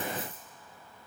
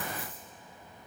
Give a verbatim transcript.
(no speech)